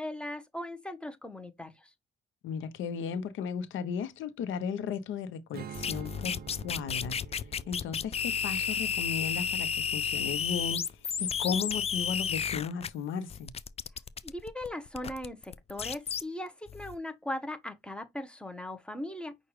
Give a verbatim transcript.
escuelas o en centros comunitarios. Mira qué bien, porque me gustaría estructurar el reto de recolección por cuadras. Entonces, ¿qué pasos recomiendas para que funcione bien y cómo motivo a los vecinos a sumarse? Divide la zona en sectores y asigna una cuadra a cada persona o familia.